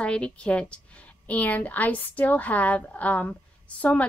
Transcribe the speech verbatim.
Society kit, and I still have um, so much